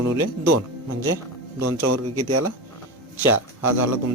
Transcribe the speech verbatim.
गुणिले दोन म्हणजे दोनचा वर्ग किती आला चार. हा झाला तुमचा